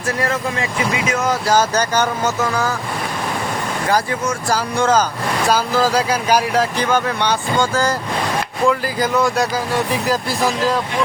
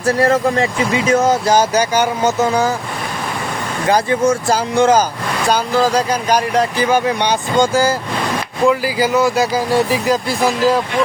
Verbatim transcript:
এরকম একটি ভিডিও যা দেখার মতো না। গাজীপুর চান্দোরা চান্দোরা দেখেন গাড়িটা কিভাবে মাঝপথে পল্লি খেলো দেখেন, এদিক দিয়ে পিছন দিয়ে